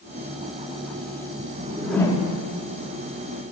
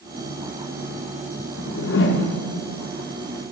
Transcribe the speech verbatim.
(no speech)